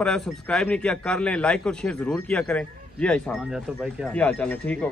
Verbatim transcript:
Subscribe नहीं किया कर लें, लाइक और शेयर जरूर किया करें। जी भाई साहब, तो भाई क्या हाल चाल है? ठीक हो?